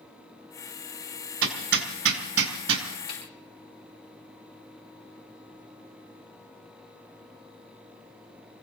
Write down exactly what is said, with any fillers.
(no speech)